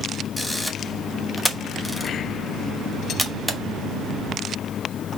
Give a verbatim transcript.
(no speech)